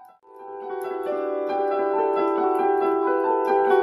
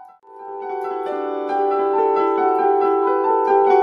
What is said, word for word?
(no speech)